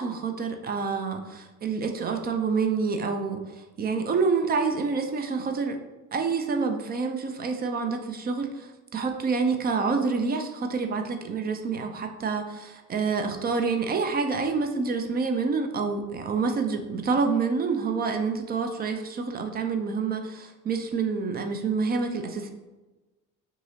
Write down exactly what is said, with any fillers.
عشان خاطر آآ الHR طالبه منّي أو يعني قُل له إن أنت عايز إيه من اسمي عشان خاطر أي سبب فاهم، شوف أي سبب عندك في الشغل تحطّه يعني كعذر ليه عشان خاطر يبعت لك إيميل رسمي أو حتى آآ اختار يعني أي حاجة، أي message رسمية منّه أو أو message بطلب منّه إن هو إن أنت تقعد شوية في الشغل أو تعمل مهمة مش من مش من مهامك الأساسية.